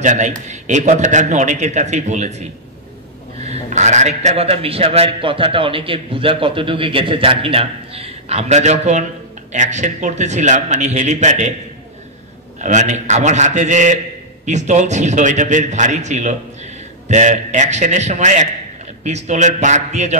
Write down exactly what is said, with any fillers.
জানাই। এই কথাটা আমি অনেকের কাছেই বলেছি। আর আরেকটা কথা, মিশা ভাইয়ের কথাটা অনেকে বুঝা কতটুকু গেছে জানি না। আমরা যখন অ্যাকশন করতেছিলাম মানে হেলিপ্যাডে, মানে আমার হাতে যে পিস্তল ছিল এটা বেশ ভারী ছিল। অ্যাকশনের সময় এক পিস্তলের বাট দিয়ে